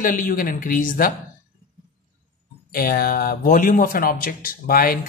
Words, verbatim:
Similarly, you can increase the uh, volume of an object by